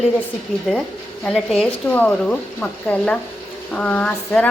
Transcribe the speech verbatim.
recipe ഇത് നല്ല ടേസ്റ്റും ആവും മക്കളെല്ലാം അസറ